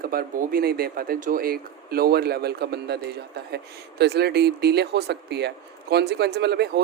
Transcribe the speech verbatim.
कभार वो भी नहीं दे पाते जो एक लोअर लेवल का बंदा दे जाता है, तो इसलिए डी, डिले हो सकती है। कौन सी कौन सी मतलब हो